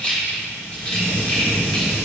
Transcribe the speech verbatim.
(no speech)